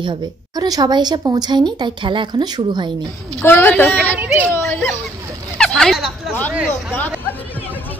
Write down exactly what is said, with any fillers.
হবে। এখনো সবাই এসে পৌঁছায়নি, তাই খেলা এখনো শুরু হয়নি। করবে তো